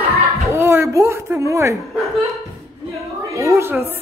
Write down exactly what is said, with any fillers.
Ой, бог ты мой! Ужас!